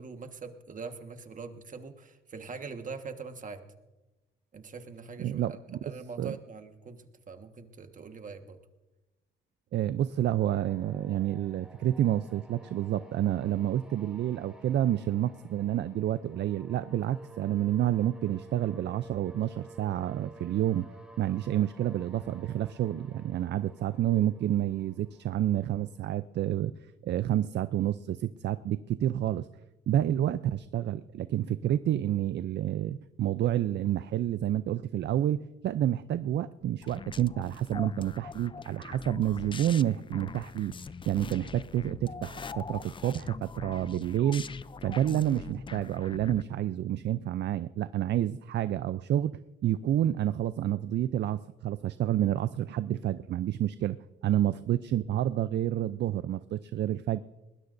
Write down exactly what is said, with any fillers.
له مكسب ضعف المكسب اللي هو بيكسبه في الحاجة اللي بيضيع فيها 8 ساعات. انت شايف ان حاجة شبه، لا انا بص معترض مع الكونسبت، فممكن ت- تقول لي رأيك برضه. آه، بص لا هو آه، يعني ال- فكرتي ما وصلتلكش بالظبط. انا لما قلت بالليل او كده مش المقصد ان انا ادي له وقت قليل، لا بالعكس، انا من النوع اللي ممكن يشتغل بالعشرة و12 ساعة في اليوم، ما عنديش اي مشكلة بالاضافة بخلاف شغلي. يعني انا عدد ساعات نومي ممكن ما يزيدش عن خمس ساعات، آه، آه، خمس ساعات ونص، ست ساعات بالكتير خالص. باقي الوقت هشتغل. لكن فكرتي ان ال- موضوع المحل زي ما انت قلت في الاول، لا ده محتاج وقت، مش وقتك انت على حسب ما انت متاح ليك، على حسب ما الزبون مت- متاح ليه. يعني انت محتاج تف- تفتح فترة الصبح، فترة بالليل. فده اللي انا مش محتاجه او اللي انا مش عايزه، مش هينفع معايا. لا انا عايز حاجة او شغل يكون انا خلاص انا فضيت العصر، خلاص هشتغل من العصر لحد الفجر، ما عنديش مشكلة. انا ما فضيتش النهارده غير الظهر، ما فضيتش غير الفجر،